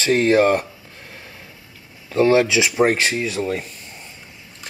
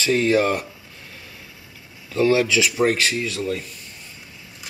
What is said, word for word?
See, uh, the lead just breaks easily.